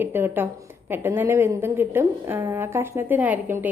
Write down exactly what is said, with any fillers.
ഇട്ട് കേട്ടോ. പെട്ടെന്ന് തന്നെ വെന്തും കിട്ടും. ആ കഷ്ണത്തിനായിരിക്കും